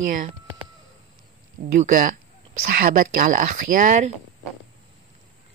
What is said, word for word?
juga sahabatnya al-akhyar